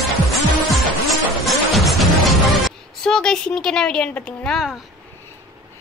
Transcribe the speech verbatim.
so guys, இன்றைக்கி என்ன வீடியோன்னு பார்த்தீங்கன்னா,